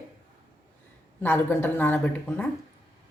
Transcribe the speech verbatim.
నాలుగు గంటలు నానబెట్టుకున్న